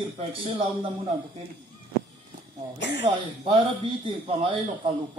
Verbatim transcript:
Vaccine laum na muna butin. Oh, ini vai, bayar bi ti pangai lokal lupa.